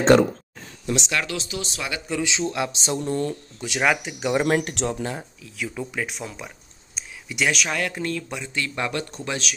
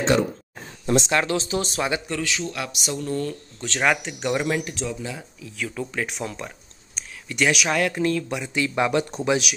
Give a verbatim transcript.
करूं। नमस्कार दोस्तों, स्वागत करूं છું આપ સૌનું ગુજરાત ગવર્મેન્ટ જોબના યુટ્યુબ પ્લેટફોર્મ પર। વિદ્યાસહાયકની ભરતી બાબત ખૂબ જ